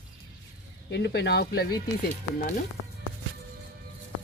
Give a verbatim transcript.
ఎండిపోయిన ఆకులు అవి తీసేసుకున్నాను.